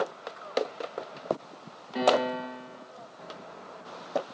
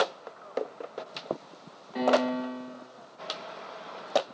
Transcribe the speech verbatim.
(no speech)